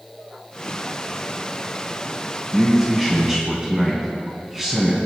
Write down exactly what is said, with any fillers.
Invitations for tonight. Senate.